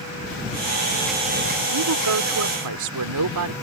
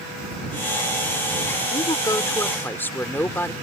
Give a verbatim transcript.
We will go to a place where nobody